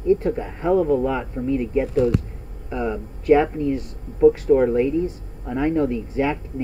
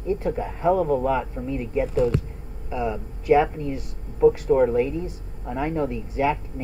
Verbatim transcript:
it took a hell of a lot for me to get those uh, Japanese bookstore ladies, and I know the exact name.